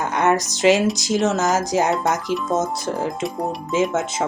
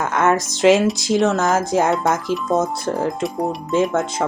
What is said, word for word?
আর strength ছিল না যে আর বাকি পথটুকু উঠবে, বাট সব